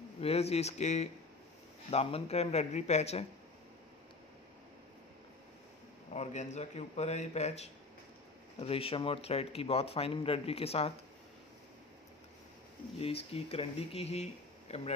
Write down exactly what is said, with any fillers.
वैसे इसके दामन का एम्ब्रॉयडरी पैच है, ऑर्गेन्जा के ऊपर है ये पैच, रेशम और थ्रेड की बहुत फाइन एम्ब्रॉयडरी के साथ। ये इसकी करंडी की ही